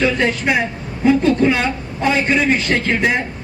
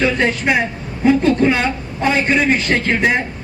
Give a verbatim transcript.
sözleşme hukukuna aykırı bir şekilde